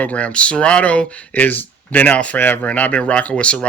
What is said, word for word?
program. Serato is been out forever, and I've been rocking with Serato